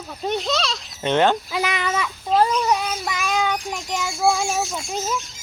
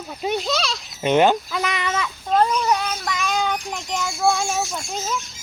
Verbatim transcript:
પટુઈ છે એમ અને આવા ચોલું છે બાયક ને કે જો ને એવું પટુઈ છે